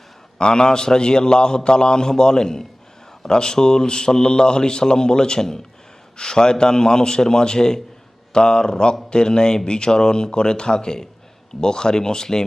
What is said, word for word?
আনাস রাদিয়াল্লাহু তাআলা আনহু বলেন, রাসূল সাল্লাল্লাহু আলাইহি সাল্লাম বলেছেন, শয়তান মানুষের মাঝে তার রক্তের ন্যায় বিচরণ করে থাকে। বুখারী মুসলিম